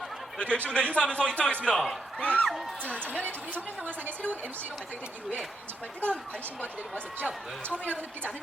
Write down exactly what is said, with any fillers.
네, 두 엠씨분들 인사하면서 입장하겠습니다. 네, 자, 작년에 두 분이 청년영화상의 새로운 엠씨로 발탁이 된 이후에 정말 뜨거운 관심과 기대를 모았었죠. 네. 처음이라고 느끼지 않을